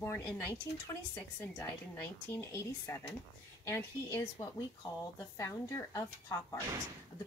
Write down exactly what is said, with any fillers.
born in nineteen twenty-six and died in nineteen eighty-seven. And he is what we call the founder of pop art, of the